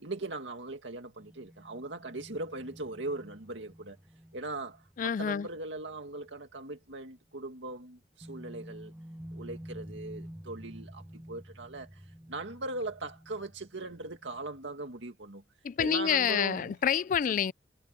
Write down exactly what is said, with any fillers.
இன்னைக்கு நாங்க அவங்களே கல்யாணம் பண்ணிட்டு இருக்காங்க. அவங்க தான் கடைசி வரை பயணிச்ச ஒரே ஒரு நண்பர் என் கூட. ஏன்னா, மத்த ஆஹ. நண்பர்கள் எல்லாம் அவங்களுக்கான கமிட்மெண்ட், குடும்பம், சூழ்நிலைகள், உழைக்கிறது, தொழில் அப்படி போயிட்டனால, நண்பர்கள தக்க வச்சுக்கிறன்றது காலம் தாங்க முடிவு பண்ணும். இப்ப எல்லா நீங்க நண்பரும் ட்ரை பண்ணலீங்